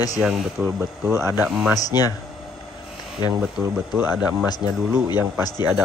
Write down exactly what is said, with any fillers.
yang betul-betul ada emasnya, yang betul-betul ada emasnya dulu, yang pasti ada